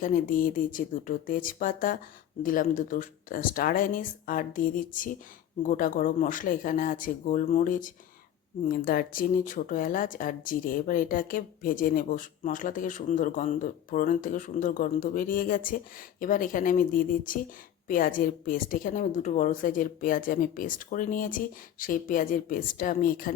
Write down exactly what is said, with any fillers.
এখানে দিয়ে দিয়েছি দুটো তেজপাতা, দিলাম দুটো স্টার অ্যানিস, আর দিয়ে দিচ্ছি গোটা গরম মশলা। এখানে আছে গোলমরিচ, দারচিনি, ছোটো এলাচ আর জিরে। এবার এটাকে ভেজে নেব। মশলা থেকে সুন্দর গন্ধ, ফোড়নের থেকে সুন্দর গন্ধ বেরিয়ে গেছে। এবার এখানে আমি দিয়ে দিচ্ছি পেঁয়াজের পেস্ট। এখানে আমি দুটো বড় সাইজের পেঁয়াজ আমি পেস্ট করে নিয়েছি। সেই পেঁয়াজের পেস্টটা আমি এখানে